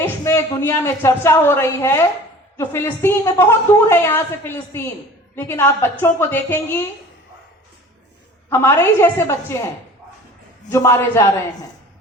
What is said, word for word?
देश में दुनिया में चर्चा हो रही है, जो फिलिस्तीन में बहुत दूर है यहां से फिलिस्तीन, लेकिन आप बच्चों को देखेंगी, हमारे ही जैसे बच्चे हैं जो मारे जा रहे हैं।